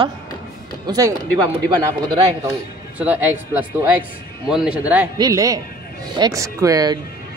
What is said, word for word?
Unsay di ba mo di ba na ako diri katong so x plus two x mo ni siya diri? Dili. X squared